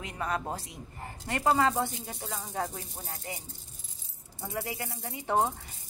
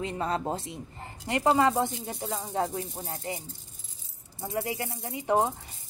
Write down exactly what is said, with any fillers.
mga bossing. Ngayon po mga bossing, ganito lang ang gagawin po natin. Maglagay ka ng ganito,